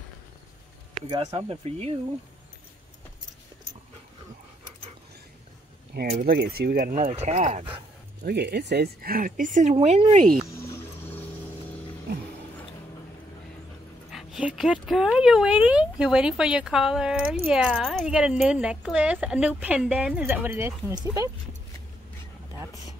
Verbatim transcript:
We got something for you. Here, look at it. See, we got another tag. Look at it. It says, it says Winry. You good girl? You waiting? You waiting for your collar? Yeah. You got a new necklace, a new pendant. Is that what it is? Can you see, babe? That's.